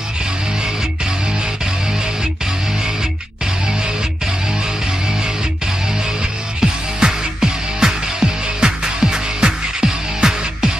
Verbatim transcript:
(no speech)